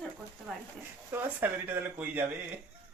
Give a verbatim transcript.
করতে বাড়িতে। তো স্যালারিটা তাহলে কই যাবে?